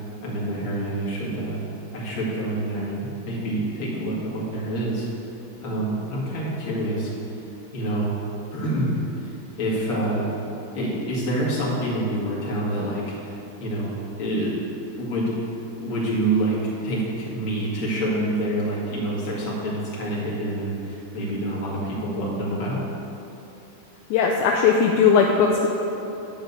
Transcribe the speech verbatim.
I'm in an area I should uh, I should go in there and maybe take a look at what there is. Um, I'm kind of curious, you know, if uh, is there somebody in your town that like, you know, it, would would you like take me to show you there? Like, you know, is there something that's kind of hidden and maybe not a lot of people don't know about? Yes, actually, if you do like books